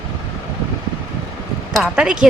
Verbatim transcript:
তাড়াতাড়ি খেতে